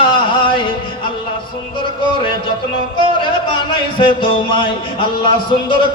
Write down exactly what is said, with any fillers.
আল্লাহ সুন্দর করে যত্ন করে বানাইছে তোমায়, আল্লাহ সুন্দর